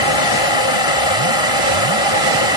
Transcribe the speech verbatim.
(no speech)